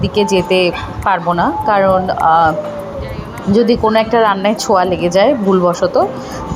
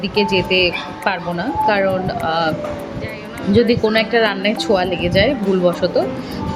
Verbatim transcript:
দিকে যেতে পারবো না, কারণ যদি কোনো একটা রান্নায় ছোঁয়া লেগে যায় ভুলবশত